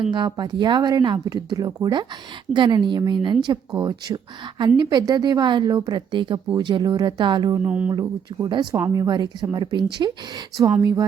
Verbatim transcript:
విధంగా పర్యావరణ అభివృద్ధిలో కూడా గణనీయమైందని చెప్పుకోవచ్చు. అన్ని పెద్ద దేవాలయాల్లో ప్రత్యేక పూజలు, వ్రతాలు, నోములు కూడా స్వామివారికి సమర్పించి స్వామివారి